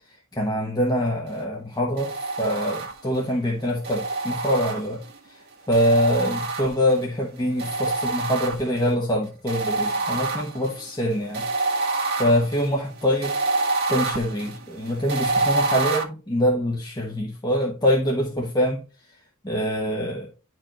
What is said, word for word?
كان عندنا آه، محاضرة، فالدكتور ده كان بيدينا في تالتة في رابعة دلوقتي. فالدكتور ده بيحب يجي في وسط المحاضرة كده يغلس على الدكتور اللي بيه، هما اتنين كبار في السن يعني. ففيهم واحد طيب تاني شرير، اللي كان بيشرح لنا حاليا ده الشرير، فهو الطيب ده بيدخل فاهم، آه،